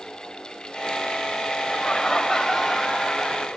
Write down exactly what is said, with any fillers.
(no speech)